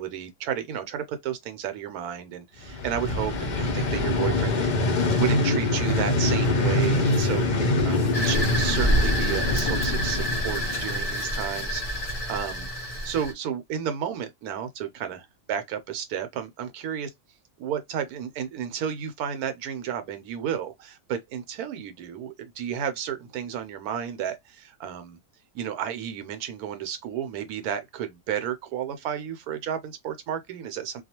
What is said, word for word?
Try to, you know, try to put those things out of your mind, and and I would hope and think that your boyfriend wouldn't treat you that same way. And so um, it should certainly be a, a source of support during these times. Um, so so in the moment now, to kind of back up a step, I'm I'm curious what type, and, and until you find that dream job, and you will, but until you do, do you have certain things on your mind that um, you know, i e, you mentioned going to school, maybe that could better qualify you for a job in sports marketing? Is that something